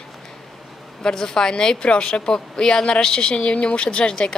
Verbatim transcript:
Bardzo fajne i proszę, po, ja nareszcie się nie, nie muszę drzeć tej kamery.